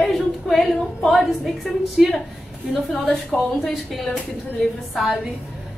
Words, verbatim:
junto com ele, não pode, isso tem que ser mentira. E no final das contas, quem lê o quinto livro sabe